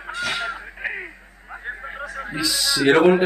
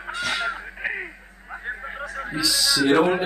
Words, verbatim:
Yes,